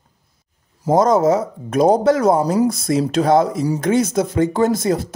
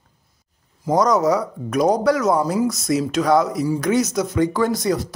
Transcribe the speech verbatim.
Moreover, global warming seemed to have increased the frequency of